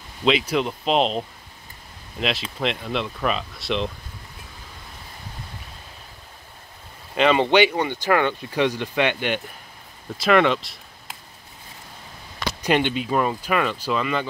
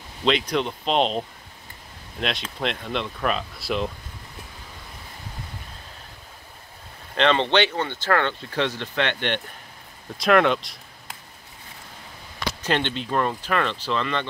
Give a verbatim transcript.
wait till the fall and actually plant another crop. So, and I'm gonna wait on the turnips because of the fact that the turnips tend to be grown turnips, so I'm not